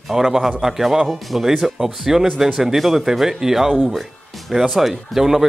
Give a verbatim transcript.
Ahora bajas aquí abajo donde dice opciones de encendido de T V y A V. Le das ahí. Ya una vez